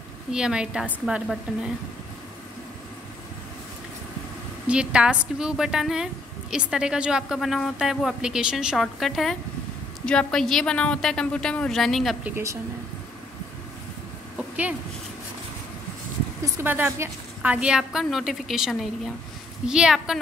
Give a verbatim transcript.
ये हमारी task bar button है। ये टास्क व्यू बटन है। इस तरह का जो आपका बना होता है वो एप्लीकेशन शॉर्टकट है। जो आपका ये बना होता है कंप्यूटर में वो रनिंग एप्लीकेशन है। ओके, इसके बाद आपके आगे आपका नोटिफिकेशन एरिया, ये आपका